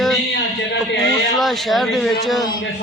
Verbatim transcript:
ਕਪੂਰਥਲਾ ਸ਼ਹਿਰ ਦੇ ਵਿੱਚ